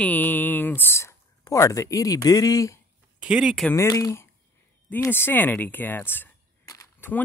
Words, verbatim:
Beans, part of the itty bitty kitty committee, the Insanity Cats.